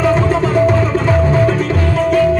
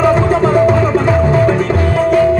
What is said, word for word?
(no speech)